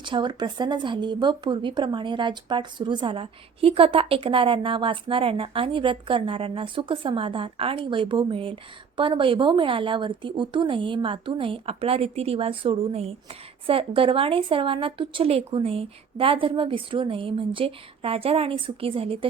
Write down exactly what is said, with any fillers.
तिच्यावर प्रसन्न झाली व पूर्वीप्रमाणे राजपाट सुरू झाला. ही कथा ऐकणाऱ्यांना, वाचणाऱ्यांना आणि व्रत करणाऱ्यांना सुख, समाधान आणि वैभव मिळेल. पण वैभव मिळाल्यावरती उतू नये, मातू नये, आपला रीतिरिवाज सोडू नये, स गर्वाने सर्वांना तुच्छ लेखू नये, दाधर्म विसरू नये. म्हणजे राजा राणी सुखी झाली तर